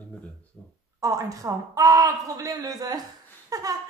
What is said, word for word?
Die Mitte, so. Oh, ein Traum. Oh, Problemlöser.